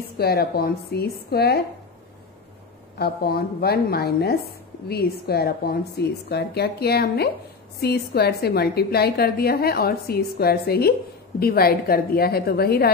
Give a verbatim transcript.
square upon c square upon one minus we square upon C square. क्या किया है हमने, सी स्क्वायर से मल्टीप्लाई कर दिया है और सी स्क्वायर से ही डिवाइड कर दिया है, तो वही